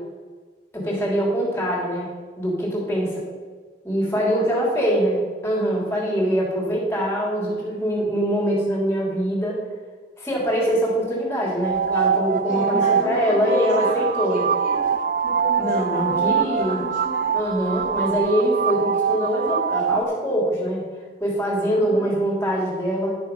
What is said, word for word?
Eu pensaria ao contrário, né, do que tu pensa. E faria o que ela fez, né. Aham, faria. Eu ia aproveitar os últimos mi momentos da minha vida, se aparecesse a oportunidade, né. Claro, como como É, apareceu pra ela e ela maravilhoso. E aceitou. ele ele não Não, queria não fazer essa queria. parte, né. Aham, mas aí ele foi conquistando ela de a aos poucos, né. Foi fazendo algumas vontades dela.